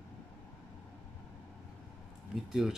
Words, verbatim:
밑에